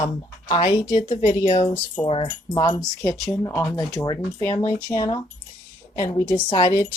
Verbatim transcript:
Um, I did the videos for Mom's Kitchen on the Jordan family channel, and we decided